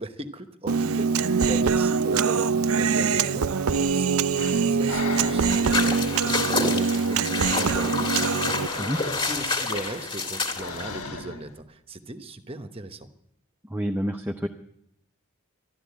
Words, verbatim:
Bah écoute, en tout cas, merci pour, heu, pour ton témoignage. Mmh mh. Merci aussi de reste quand il y en a avec les omelettes, hein. C'était super intéressant. Oui, bah, merci à toi.